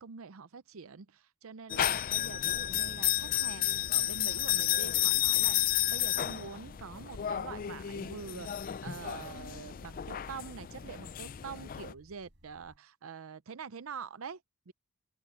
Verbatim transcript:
công nghệ họ phát triển, cho nên là bây giờ ví dụ như là khách hàng ở bên Mỹ của mình đi, họ nói là bây giờ tôi muốn có một cái loại mảng vừa uh, bằng cốt tông này, chất liệu bằng cốt tông, kiểu dệt uh, uh, thế này thế nọ đấy.